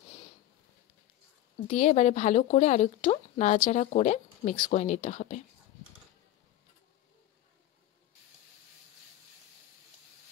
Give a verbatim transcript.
দিয়ে এবারে ভালো করে আর একটু নাড়াচাড়া করে মিক্স করে নিতে হবে।